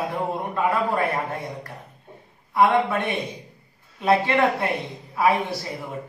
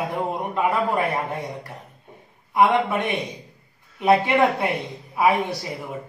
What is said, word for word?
அது ஒரு நடைமுறையாக இருக்கிறது. அதன்படி லக்கினத்தை ஆய்வு செய்துவிட்டு